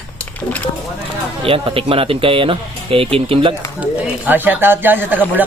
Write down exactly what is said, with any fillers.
Yan, patikman natin kay ano, kay Kinkin Vlog. Ah, shout out dyan sa taga Bulacan.